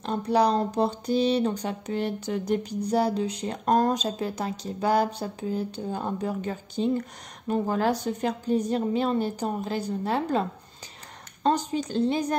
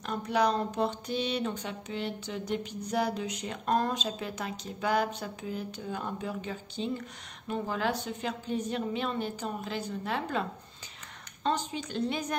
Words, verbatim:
un plat emporté, donc ça peut être des pizzas de chez Ange, ça peut être un kebab, ça peut être un Burger King. Donc voilà, se faire plaisir mais en étant raisonnable. Ensuite, les